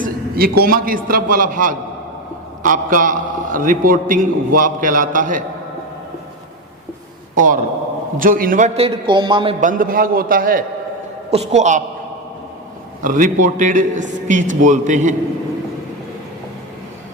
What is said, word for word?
ये कोमा की इस तरफ वाला भाग आपका रिपोर्टिंग वर्ब कहलाता है, और जो इन्वर्टेड कोमा में बंद भाग होता है उसको आप रिपोर्टेड स्पीच बोलते हैं।